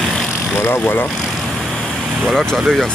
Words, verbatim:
Voilà, voilà. Voilà, regardez, il y a